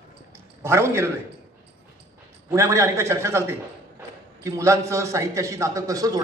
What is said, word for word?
भारावून गेलेलो आहे. पुण्यामध्ये अनेक चर्चा चालते की मुलांचं साहित्याशी नातं कसं जोडायचं.